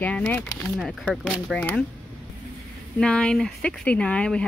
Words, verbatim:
organic and the Kirkland brand. nine sixty-nine we have